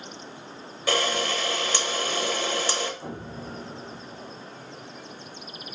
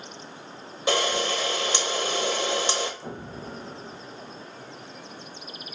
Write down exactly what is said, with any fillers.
(no speech)